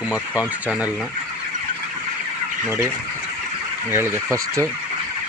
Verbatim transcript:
Kumar forms ಚಾನಲ್ನ ನೋಡಿ ಹೇಳಿದೆ. ಫಸ್ಟು